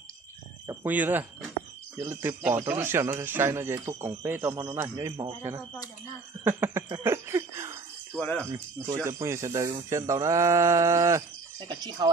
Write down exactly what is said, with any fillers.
cái bún như thế giờ lấy từ bỏ cho lúc xưa nó sai nó vậy tôi còn bé tao mà nó nè nhớ mỏ cái nó chua đấy chua cái bún như thế đây cũng trên tàu đó